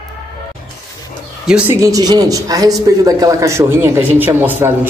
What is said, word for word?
E o seguinte, gente, a respeito daquela cachorrinha que a gente tinha mostrado